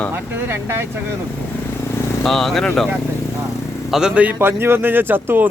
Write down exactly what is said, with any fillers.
മറ്റേത് രണ്ടാഴ്ച. ആ അങ്ങനെ ഉണ്ടോ? അതെന്താ ഈ പഞ്ഞി വന്നു കഴിഞ്ഞാൽ ചത്തു പോകുന്നു?